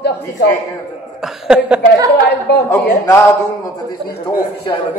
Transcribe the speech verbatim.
Dacht ik al. Ook nadoen, want het is niet de officiële